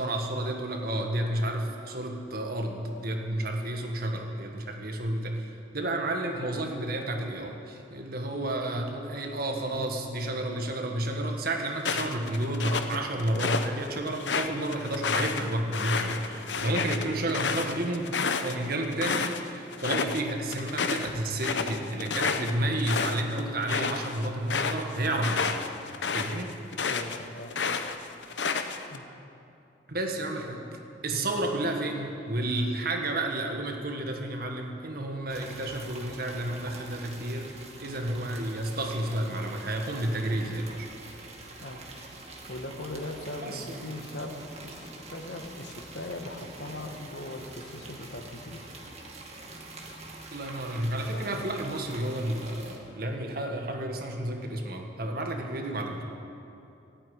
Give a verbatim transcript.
على الصوره ديت تقول لك اه ديت مش عارف صوره ارض، ديت مش عارف ايه صوره شجره، ديت مش عارف ايه صوره بتاع. ده بقى يا معلم الوظائف البدائيه بتاعت الاي اي، اللي هو تقوم قايل اه خلاص دي شجره ودي شجره ودي شجره. ساعه لما انت تاخد الكمبيوتر عشر مرات ديت شجره تاخد مرة حداشر هيفرق ممكن تكون شجره تحط فيهم ومن جنب تاني طالما فيها السيجمنت الاساسيه اللي كانت بتميز على اللي انت قلت عليه عشر مرات هيعرف. بس يا معلم الثوره كلها فين؟ والحاجه بقى اللي قومت كل ده فين يا معلم؟ ان هم اكتشفوا ان ساعه لما دخل ده كتير اذا هو يستخلص بقى المعلومات، هيقوم بالتجريد زي ما ولا كل ده بسبب السيستم بتاع الشبكه اللي حطها جوه السيستم بتاع الله ينور عليك. على فكره في واحد مصري هو اللي عمل الحاجه الحاجه بس انا مش متذكر اسمه، هبقى ابعت لك الفيديو بعد